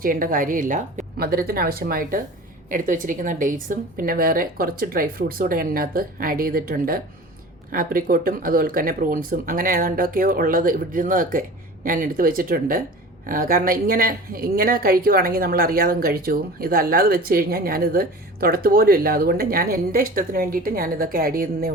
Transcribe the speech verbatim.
ചെയ്യേണ്ട കാര്യമില്ല. മധുരത്തിന് ആവശ്യമായിട്ട് എടുത്തു വെച്ചിരിക്കുന്ന ഡേറ്റ്സും പിന്നെ വേറെ കുറച്ച് ഡ്രൈ ഫ്രൂട്ട്സും കൂടെ അതിനകത്ത് ആഡ് ചെയ്തിട്ടുണ്ട്. ആപ്രിക്കോട്ടും അതുപോലെ തന്നെ പ്രൂൺസും അങ്ങനെ ഏതാണ്ടൊക്കെയോ ഉള്ളത് ഇവിടെ ഇരുന്നതൊക്കെ ഞാൻ എടുത്തു വെച്ചിട്ടുണ്ട്. കാരണം ഇങ്ങനെ ഇങ്ങനെ കഴിക്കുവാണെങ്കിൽ നമ്മൾ അറിയാതെ കഴിച്ചു പോകും. ഇതല്ലാതെ വെച്ച് കഴിഞ്ഞാൽ ഞാനിത് തുടത്തുപോലും ഇല്ല. അതുകൊണ്ട് ഞാൻ എൻ്റെ ഇഷ്ടത്തിന് വേണ്ടിയിട്ട് ഞാനിതൊക്കെ ആഡ് ചെയ്യുന്നേ